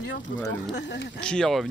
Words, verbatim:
Ouais, qui est revenu.